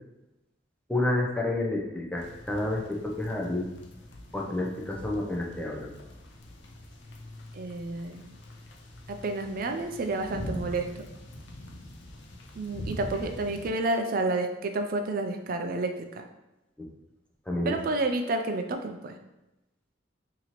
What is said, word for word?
Una descarga eléctrica cada vez que toques a alguien, o en este caso apenas te hablan. Eh, apenas me hablen sería bastante molesto. Mm, Y tampoco, también hay que ver la, o sea, la de- qué tan fuerte es la descarga eléctrica. También Pero podría evitar que me toquen, pues.